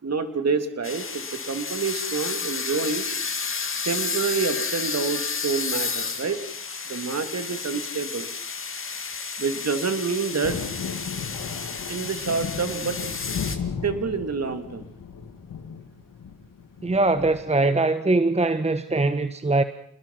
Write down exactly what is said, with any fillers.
not today's price. If the company is strong and growing, temporary ups and downs don't matter, right? The market is unstable, which doesn't mean that in the short term, but stable in the long term. Yeah, that's right. I think I understand. It's like